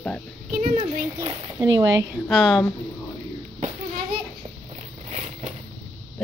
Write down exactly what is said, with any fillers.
But get on my blanket. Anyway, um.